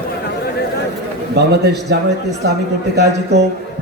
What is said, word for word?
বাংলাদেশ জামায়াতে ইসলামী কর্তৃক আয়োজিত